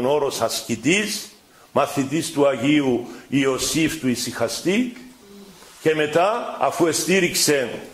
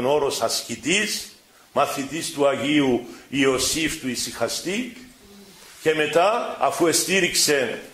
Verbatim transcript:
όρος ασκητής, μαθητής του Αγίου Ιωσήφ του Ησυχαστή, και μετά, αφού εστήριξε